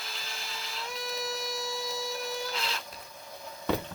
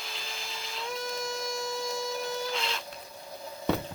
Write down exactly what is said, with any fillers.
(no speech)